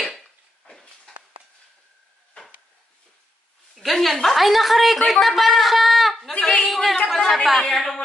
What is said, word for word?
Ganyan ba? Ay, naka-record na pala siya. Sige, ingat ka pa.